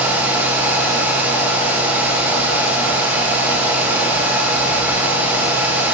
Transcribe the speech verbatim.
(no speech)